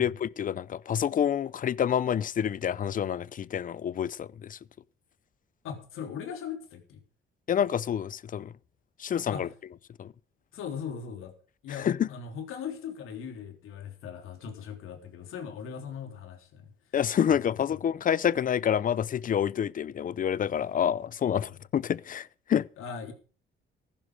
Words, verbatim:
例っぽいっていうか、なんかパソコンを借りたまんまにしてるみたいな話をなんか聞いたのを覚えてたので、ちょっと。いあ、それ俺が喋ってたっけ？や、なんかそうなんですよ、多分。しゅんさんからあ、聞きました、多分。そうだそうだそうだ。いや、あの、他の人から幽霊って言われてたらさ、ちょっとショックだったけど、そういえば俺がそんなこと話したね。いや、そう、なんかパソコン返したくないからまだ席は置いといてみたいなこと言われたから、ああ、そうなんだと思って。あ、い